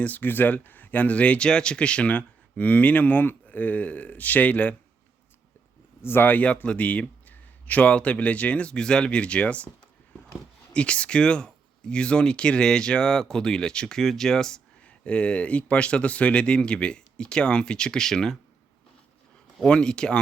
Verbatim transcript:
güzel. Yani R C A çıkışını minimum e, şeyle zayiatla diyeyim çoğaltabileceğiniz güzel bir cihaz. X Q yüz on iki R C A koduyla çıkıyor cihaz. E, ilk başta da söylediğim gibi iki amfi çıkışını on iki amfi